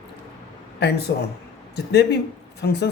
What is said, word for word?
And so on. जितने भी functions